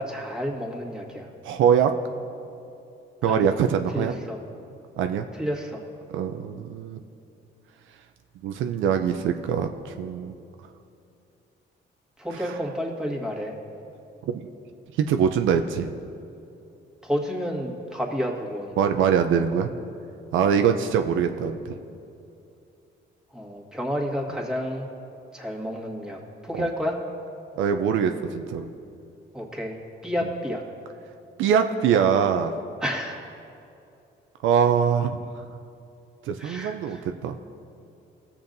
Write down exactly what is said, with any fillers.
잘 먹는 약이야. 허약? 병아리 아니, 약하지 않나, 허약? 틀렸어. 아니야? 틀렸어. 어, 무슨 약이 있을까? 중, 포기할 건 빨리빨리 말해. 힌트 못 준다 했지? 더 주면 답이야, 그건. 말이, 말이 안 되는 거야? 아, 이건 진짜 모르겠다, 근데. 어, 병아리가 가장 잘 먹는 약. 포기할 거야? 아, 이거 모르겠어, 진짜. 오케이. 삐약삐약. 삐약삐약. 아, 진짜 상상도 못했다.